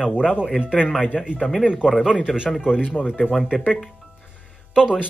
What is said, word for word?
inaugurado el Tren Maya y también el corredor interoceánico del Istmo de Tehuantepec. Todo esto